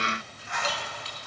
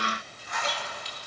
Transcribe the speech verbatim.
(no speech)